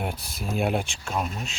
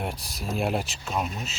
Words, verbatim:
Evet, sinyal açık kalmış.